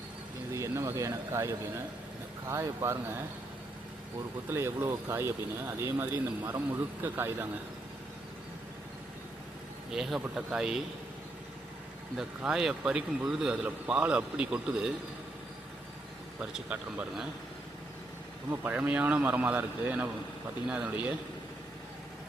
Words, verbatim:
இது என்ன வகையான காய் அப்படின்னா, இந்த காயை பாருங்கள், ஒரு கொத்தில் எவ்வளோ காய் அப்படின்னு. அதே மாதிரி இந்த மரம் முழுக்க காய் தாங்க, ஏகப்பட்ட காய். இந்த காயை பறிக்கும் பொழுது அதில் பால் அப்படி கொட்டுது. பறித்து காட்டுறோம் பாருங்கள். ரொம்ப பழமையான மரமாக தான் இருக்குது. ஏன்னா பார்த்திங்கன்னா அதனுடைய